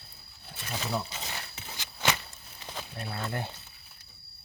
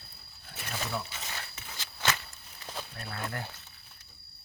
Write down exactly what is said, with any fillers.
ครับพี่น้องหลายๆเลย